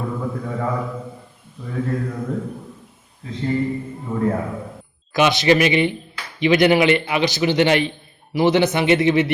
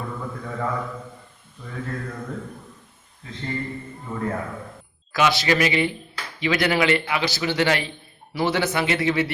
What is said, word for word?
കുടുംബത്തിൽ ഒരാൾ തൊഴിൽ ചെയ്യുന്നത് കൃഷിയിലൂടെയാണ്. കാർഷിക മേഖലയിൽ യുവജനങ്ങളെ ആകർഷിക്കുന്നതിനായി നൂതന സാങ്കേതിക വിദ്യ